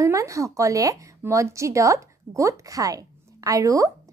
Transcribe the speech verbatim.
মুছলমান সকলে মছজিদত গোট খায় আৰু